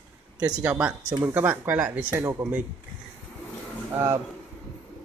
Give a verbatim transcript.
Ok, xin chào bạn, chào mừng các bạn quay lại với channel của mình. à,